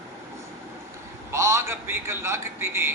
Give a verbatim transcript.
బాగా పీకల్లాగా తిని